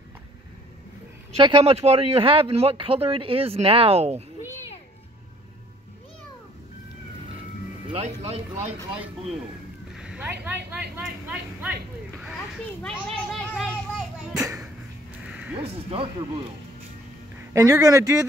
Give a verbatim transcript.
Check how much water you have and what color it is now. Light, light, light, light blue. Light, light, light, light, light, light blue. Actually, light, light, light, light, light, light. Yours is darker blue. And you're gonna do